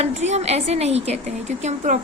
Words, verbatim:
country हम ऐसे नहीं कहते हैं क्योंकि हम